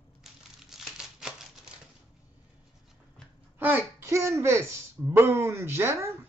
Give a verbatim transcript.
All right, Canvas Boone Jenner.